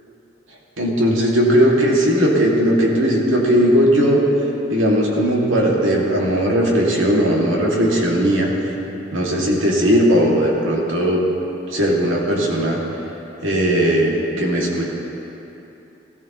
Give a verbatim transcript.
Entonces yo creo que sí, lo que, lo que tú dices, lo que digo yo, digamos como para de, a modo de reflexión o a modo de reflexión mía, no sé si te sirva o de pronto si alguna persona eh, que me escuche